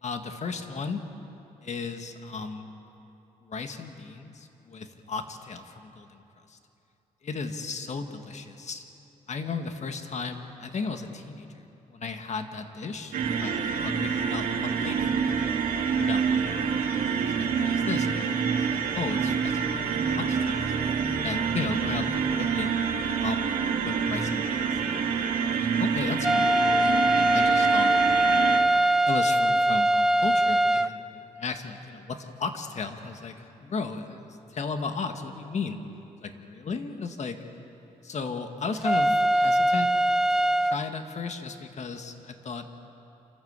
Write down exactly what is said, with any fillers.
Uh, the first one is um, rice and beans with oxtail from Golden Crust. It is so delicious. I remember the first time, I think I was a teenager, when I had that dish. I'm like, what do we put out one plate for you? We got one plate for you. I was like, what is this? It's like, oh, it's rice and beans with oxtails. And, you know, growing up in the Caribbean, mom would cook rice and beans. I was like, okay, that's cool. I just thought it was from, from um, culture. And then I asked him, like, you know, what's an oxtail? I was like, bro, it's the tail of an ox. What do you mean? He's like, really? It's like, so I was kind of hesitant to try it at first just because I thought